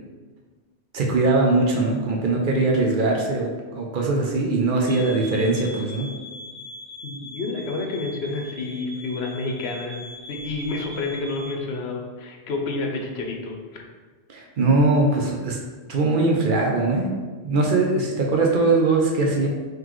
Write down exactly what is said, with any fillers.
se cuidaba mucho, ¿no? Como que no quería arriesgarse o, o cosas así y no hacía la diferencia, pues, ¿no? Y una, ahora que mencionas así figuras mexicanas, y y me sorprende que no lo has mencionado, ¿qué opinas de Chicharito? No, pues estuvo muy inflado, ¿eh? No sé si te acuerdas todos los goles que hacía.